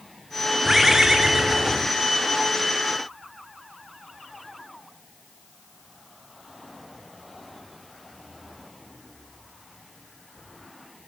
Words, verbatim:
(no speech)